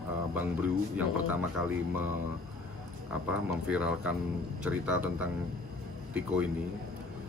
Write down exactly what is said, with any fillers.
uh, Bang Bru yang hmm. pertama kali me, apa, memviralkan cerita tentang Tiko ini.